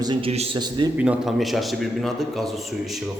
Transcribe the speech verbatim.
Bizim giriş hissəsidir. Bina tam yaşayışlı bir binadır. Qazı, suyu, işığı